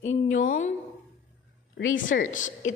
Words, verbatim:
inyong research. It